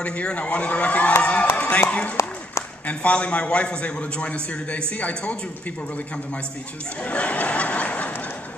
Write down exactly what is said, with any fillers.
here, and I wanted to recognize them. Thank you. And finally, my wife was able to join us here today. See, I told you people really come to my speeches.